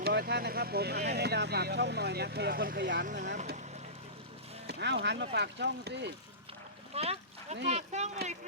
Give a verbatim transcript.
ร้อยท่านนะครับผมให้ในดาวฝากช่องหน่อยนะคือคนขยันนะครับเอาหันมาฝากช่องสิมาฝากช่องหน่อย